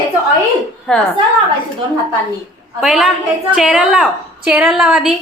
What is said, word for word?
Oil असं लावायचं दोन हातांनी. पहिला चेहऱ्याला लाव, चेहऱ्याला लाव आधी.